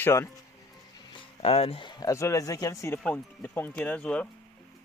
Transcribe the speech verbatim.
And as well as you can see the punk the pumpkin as well.